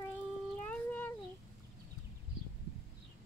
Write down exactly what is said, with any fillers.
(no speech)